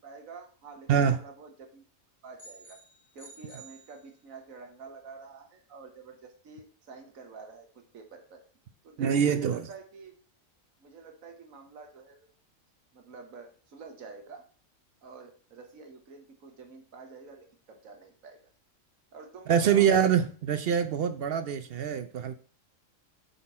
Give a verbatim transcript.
पाएगा। हाँ लेकिन हाँ थोड़ा बहुत जमीन पा जाएगा, क्योंकि अमेरिका बीच में आके अड़ंगा लगा रहा है और जबरदस्ती साइन करवा रहा है कुछ पेपर पर। तो हाँ, देखिए ये मुझे तो लगता है कि मुझे लगता है कि मामला जो है मतलब सुलझ जाएगा और रसिया यूक्रेन की कुछ जमीन पा जाएगा लेकिन कब्जा नहीं पाएगा। और तुम ऐसे भी बताओ। यार रशिया एक बहुत बड़ा देश है, तो हल